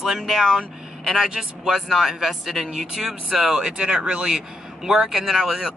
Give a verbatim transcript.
slimmed down, and I just was not invested in YouTube, so it didn't really work. And then I was